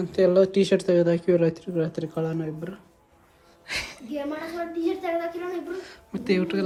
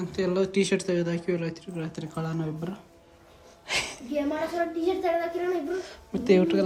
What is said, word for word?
ಅಂತೆಲ್ಲ T shirt ತೆಗೆದು ಹಾಕಿವಿ ರಾತ್ರಿ ರಾತ್ರಿ ಕಳಾನ ಇಬ್ಬರು ಮತ್ತೆ ಊಟ